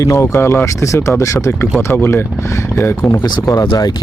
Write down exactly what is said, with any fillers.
নৌকাওয়ালা আসতেছে, তাদের সাথে একটু কথা বলে কোনো কিছু করা যায় কি।